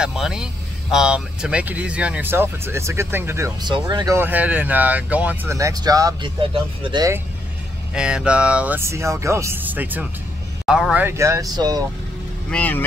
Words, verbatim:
that money um, to make it easy on yourself, it's, it's a good thing to do. So we're gonna go ahead and uh, go on to the next job, get that done for the day, and uh, let's see how it goes. Stay tuned. All right, guys, so me and